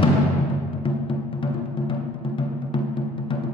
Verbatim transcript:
(no speech)